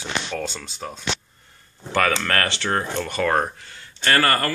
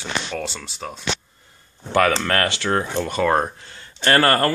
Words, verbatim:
It's awesome stuff by the master of horror. And uh, I